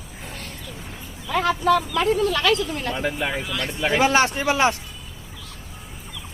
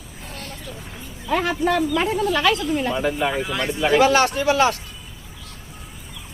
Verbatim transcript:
এই হাতলা মাটিতে লাগাইছো তুমি লাগাইছো মাটিতে লাগাইছো এবার লাস্ট এবার লাস্ট